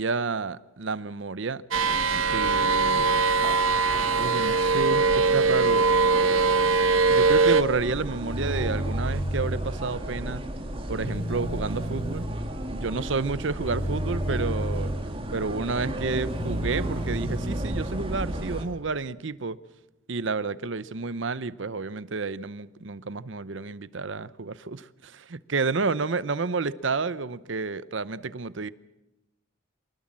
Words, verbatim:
Ya la memoria de... Oye, no sé, está raro. Yo creo que borraría la memoria de alguna vez que habré pasado pena, por ejemplo, jugando fútbol. Yo no soy mucho de jugar fútbol, pero pero una vez que jugué, porque dije, sí, sí, yo sé jugar, sí, vamos a jugar en equipo. Y la verdad que lo hice muy mal y pues obviamente de ahí no, nunca más me volvieron a invitar a jugar fútbol. Que de nuevo, no me, no me molestaba, como que realmente como te digo,